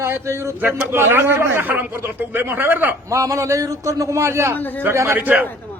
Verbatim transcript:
विरोध हाराम करतो लय मोठा वेळ मग आम्हाला लय विरोध करू नको माझ्या